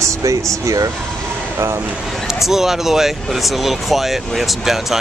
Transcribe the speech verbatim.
space here. Um, it's a little out of the way, but it's a little quiet and we have some downtime.